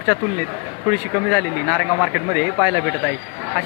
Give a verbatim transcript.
च्या तुलनेत थोडीशी कमी झालेली नारायणगाव मार्केटमध्ये पाहायला भेटत आहे।